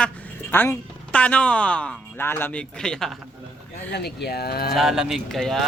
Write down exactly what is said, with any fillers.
Ang tanong, lalamig kaya? Lalamig yan. Lalamig kaya?